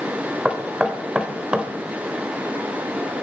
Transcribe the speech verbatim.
(no speech)